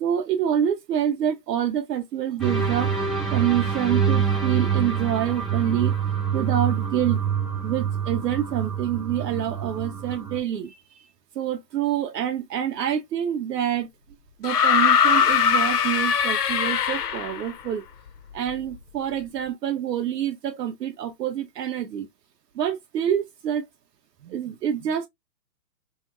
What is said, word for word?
So it always felt that all the festival gives the permission to feel enjoy openly without guilt, which isn't something we allow ourselves daily. So true, and and I think that the permission is what makes festival so powerful. And for example, Holi is the complete opposite energy, but still such it's just